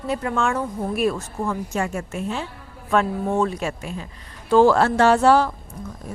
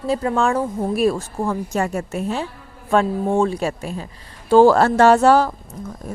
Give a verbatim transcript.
कितने परमाणु होंगे उसको हम क्या कहते हैं, वन मोल कहते हैं। तो अंदाज़ा